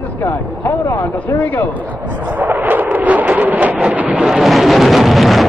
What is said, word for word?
This guy, hold on, because here he goes.